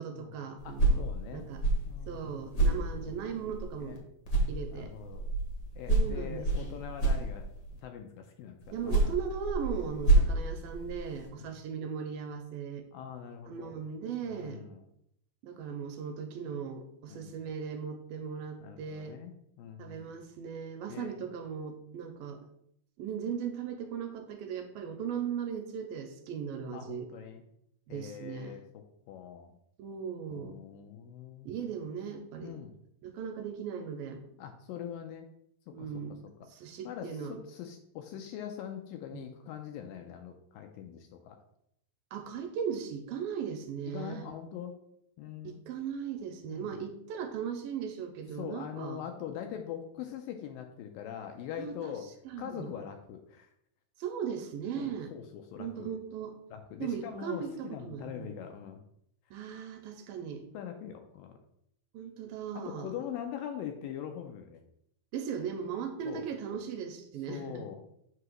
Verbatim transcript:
とか、あ、そうね、なんかそう生じゃないものとかも入れて。えで大人は何が食べるんですか、好きなんですか？いやもう大人はもうあの魚屋さんでお刺身の盛り合わせ頼んで、だからもうその時のおすすめで持ってもらって食べますね。わさびとかもなんか、ね、全然食べてこなかったけど、やっぱり大人になるにつれて好きになる味ですね。そっか。そう。家でもね、やっぱりなかなかできないので。あ、それはね。そっかそっかそっか。寿司っていうのは。まだ寿司、お寿司屋さんっていうかに行く感じではないよね、あの回転寿司とか。あ、回転寿司行かないですね。行かない？あ、本当？うん、行かないですね。まあ行ったら楽しいんでしょうけど、そう、なんかあの、あと大体ボックス席になってるから、意外と家族は楽。そうですね。そうそうそう、楽。本当楽。で、しかも好きなの食べればいいから。うん、ああ、確かに。楽よ。うん、本当だ。あと子供なんだかんだ言って喜ぶよね。ですよね。もう回ってるだけで楽しいですしね。そ